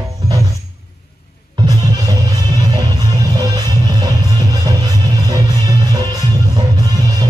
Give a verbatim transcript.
(no speech)